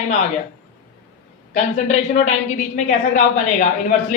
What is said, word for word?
time आ गया, concentration और time के बीच में कैसा ग्राफ बनेगा, इनवर्सली